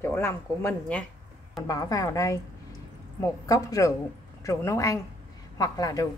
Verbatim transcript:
chỗ lòng của mình nha. Mình bỏ vào đây một cốc rượu, rượu nấu ăn hoặc là rượu